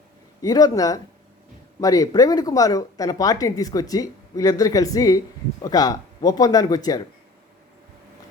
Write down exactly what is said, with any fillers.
ఈ రోజున మరి ప్రవీణ్ కుమార్ తన పార్టీని తీసుకొచ్చి వీళ్ళిద్దరు కలిసి ఒక ఒప్పందానికి వచ్చారు.